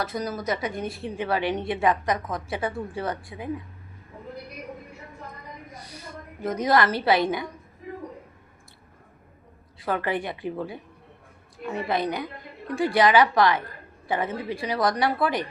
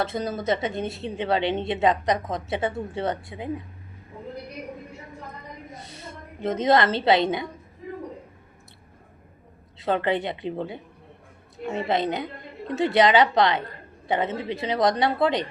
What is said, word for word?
পছন্দ মতো একটা জিনিস কিনতে পারে, নিজের ডাক্তার খরচাটা তুলতে পারছে, তাই না? যদিও আমি পাই না, সরকারি চাকরি বলে আমি পাই না, কিন্তু যারা পায় তারা কিন্তু পেছনে বদনাম করে।